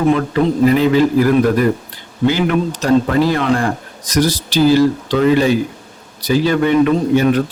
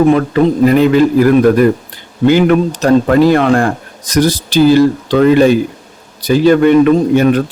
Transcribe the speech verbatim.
மட்டும் நினைவில் இருந்தது. மீண்டும் தன் பணியான சிருஷ்டியில் தொழிலை செய்ய வேண்டும் என்று